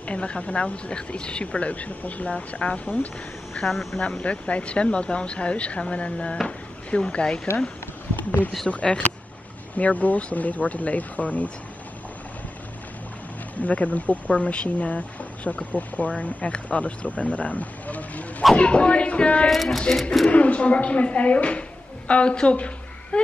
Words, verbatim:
En we gaan vanavond echt iets super leuks doen op onze laatste avond. We gaan namelijk bij het zwembad bij ons huis gaan we een uh, film kijken. Dit is toch echt meer goals dan dit wordt het leven gewoon niet. We hebben een popcornmachine, zakken popcorn, echt alles erop en eraan. Good morning guys! Zo'n bakje met ei op. Oh top!